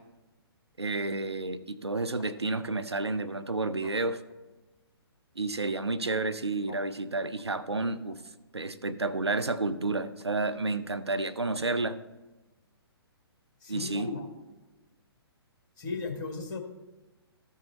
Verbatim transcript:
eh, y todos esos destinos que me salen de pronto por videos. Y sería muy chévere sí, ir a visitar. Y Japón, uf, espectacular esa cultura. Esa, me encantaría conocerla. Y Sí, sí, sí, ya que vos estás